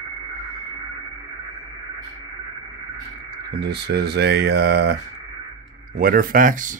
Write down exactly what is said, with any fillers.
So this is a uh, Weatherfax.